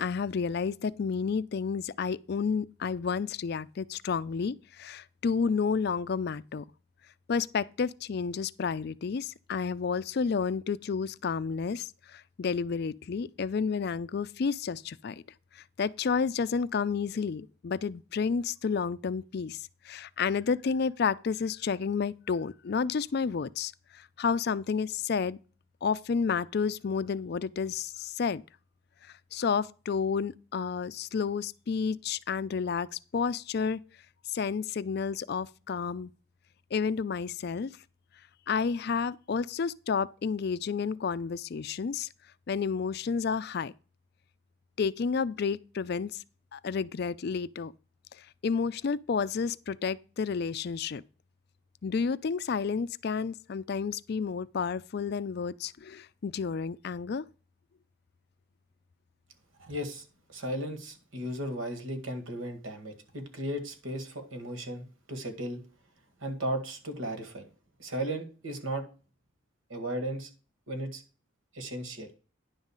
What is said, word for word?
I have realized that many things I own I once reacted strongly to no longer matter. Perspective changes priorities. I have also learned to choose calmness deliberately, even when anger feels justified. That choice doesn't come easily, but it brings the long term peace. Another thing I practice is checking my tone, not just my words. How something is said often matters more than what it is said. Soft tone, uh, slow speech, and relaxed posture send signals of calm, even to myself. I have also stopped engaging in conversations when emotions are high. Taking a break prevents regret later. Emotional pauses protect the relationship. Do you think silence can sometimes be more powerful than words during anger? Yes, silence used wisely can prevent damage. It creates space for emotion to settle and thoughts to clarify. Silence is not avoidance when it's essential.